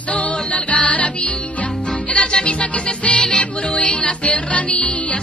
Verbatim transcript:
Algarabía, que la chamisa que se celebró en las serranías.